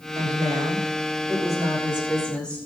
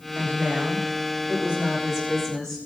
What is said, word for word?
and down. It was not his business.